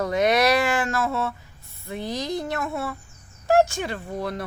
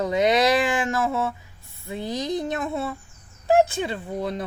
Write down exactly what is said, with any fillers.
зеленого, синього та червоного.